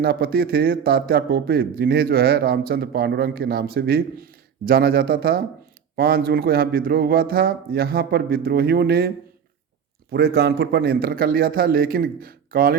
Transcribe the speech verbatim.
सेनापति थे तात्या टोपे, जिन्हें जो है रामचंद्र पांडुरंग के नाम से भी जाना जाता था। पाँच जून को यहाँ विद्रोह हुआ था। यहाँ पर विद्रोहियों ने पूरे कानपुर पर नियंत्रण कर लिया था, लेकिन कालीन